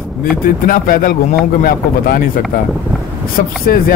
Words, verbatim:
इतना पैदल घुमाऊं कि मैं आपको बता नहीं सकता। सबसे ज्यादा